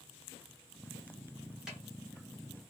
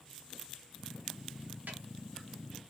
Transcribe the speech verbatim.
(no speech)